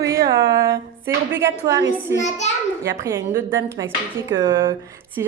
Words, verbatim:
Oui, euh, c'est obligatoire ici. Madame. Et après, il y a une autre dame qui m'a expliqué que si